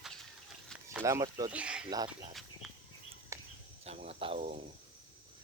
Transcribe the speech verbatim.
Salamat Lord, lahat-lahat sa mga taong